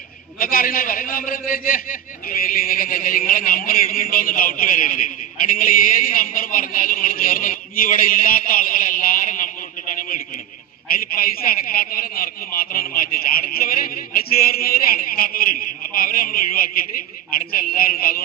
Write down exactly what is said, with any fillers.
നിങ്ങൾക്ക് അറിയണ പറയുന്ന നമ്പർ എത്ര വെച്ചേ നിങ്ങൾക്ക് എന്താ നിങ്ങളെ നമ്പർ ഇടുന്നുണ്ടോ എന്ന് ഡൗട്ട് വരരുത്. അത് നിങ്ങൾ ഏത് നമ്പർ പറഞ്ഞാലും നിങ്ങൾ ചേർന്ന് ഇനി ഇവിടെ ഇല്ലാത്ത ആളുകൾ എല്ലാവരും നമ്പർ ഇട്ടിട്ടാണ് നമ്മൾ എടുക്കുന്നത്. അതിൽ പൈസ അടക്കാത്തവരെ നറുക്ക് മാത്രമാണ് മാറ്റി വെച്ചത്. അടച്ചവര് അത് ചേർന്നവര് അടക്കാത്തവരുണ്ട്. അപ്പൊ അവരെ നമ്മൾ ഒഴിവാക്കിയിട്ട് അടച്ച എല്ലാവരും ഉണ്ട്.